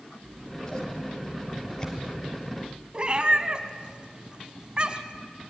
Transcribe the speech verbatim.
(no speech)